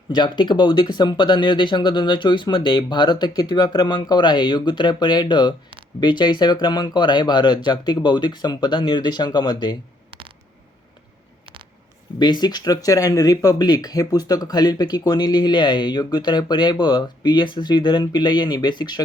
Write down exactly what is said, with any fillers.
जागतिक बौद्धिक संपदा निर्देशांक दोन हजार चोवीसमध्ये भारत कितव्या क्रमांकावर आहे? योग्य उत्तर आहे पर्याय ड, बेचाळीसाव्या क्रमांकावर आहे भारत जागतिक बौद्धिक संपदा निर्देशांकामध्ये. बेसिक स्ट्रक्चर अँड रिपब्लिक हे पुस्तक खालीलपैकी कोणी लिहिले आहे? योग्य उत्तर आहे पर्याय ब, पी एस श्रीधरन पिल्लाई यांनी बेसिक